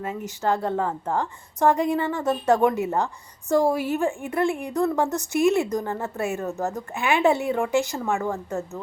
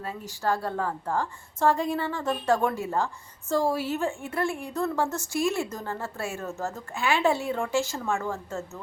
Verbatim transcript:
ನಂಗೆ ಇಷ್ಟ ಆಗಲ್ಲ ಅಂತ. ಸೊ ಹಾಗಾಗಿ ನಾನು ಅದನ್ನು ತಗೊಂಡಿಲ್ಲ. ಸೊ ಇವ ಇದರಲ್ಲಿ ಇದು ಬಂದು ಸ್ಟೀಲ್ ಇದ್ದು ನನ್ನ ಹತ್ರ ಇರೋದು, ಅದು ಹ್ಯಾಂಡಲ್ಲಿ ರೊಟೇಷನ್ ಮಾಡುವಂಥದ್ದು.